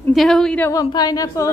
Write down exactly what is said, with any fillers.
No, we don't want pineapple.